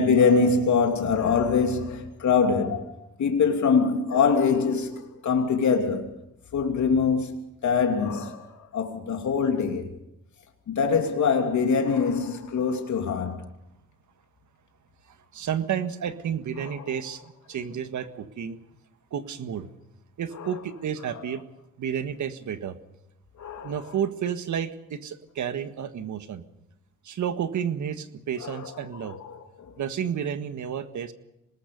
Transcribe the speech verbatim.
Biryani spots are always crowded. People from all ages come together. Food removes tiredness of the whole day. That is why biryani is close to heart. Sometimes I think biryani taste changes by cooking, cook's mood. If cook is happy, biryani tastes better. The food feels like it's carrying a emotion. Slow cooking needs patience and love. Rushing biryani never tastes